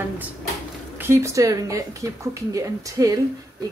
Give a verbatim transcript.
and keep stirring it, keep cooking it until it